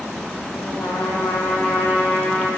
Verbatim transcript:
(no speech)